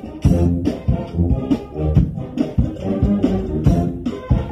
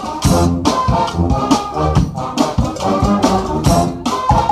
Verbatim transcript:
(no speech)